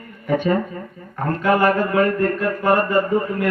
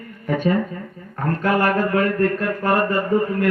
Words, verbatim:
अच्छा हमका लागत बड़ी दिक्कत पर दद्दू तुम्हें